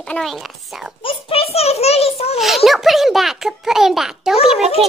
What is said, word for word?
annoying us, so. This person has literally stolen it. No, put him back. Put him back. Don't no, be rude.